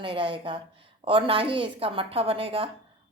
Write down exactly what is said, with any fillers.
नहीं रहेगा और ना ही इसका मट्ठा बनेगा